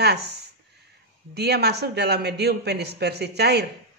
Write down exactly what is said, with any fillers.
gas. Dia masuk dalam medium pendispersi cair.